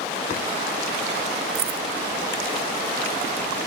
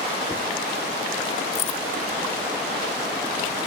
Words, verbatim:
(no speech)